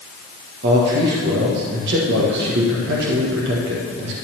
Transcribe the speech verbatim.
All trees, squirrels, and chipmunks should be perpetually protected.